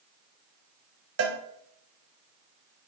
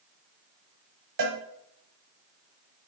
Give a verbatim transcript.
(no speech)